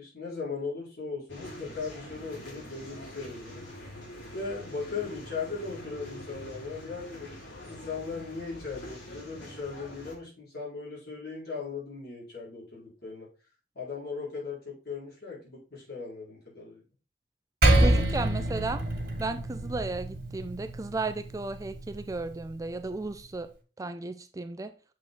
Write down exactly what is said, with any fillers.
Ne zaman olursa olsun mutlaka bir şeyde oturup gözünü seviyorum. Ve bakarım içeride de oturan insanlar var. Yani insanlar niye içeride oturuyor da dışarıda değil, ama şimdi sen böyle söyleyince anladım niye içeride oturduklarını. Adamlar o kadar çok görmüşler ki bıkmışlar anladığım kadarıyla. Çocukken mesela ben Kızılay'a gittiğimde, Kızılay'daki o heykeli gördüğümde ya da Ulus'tan geçtiğimde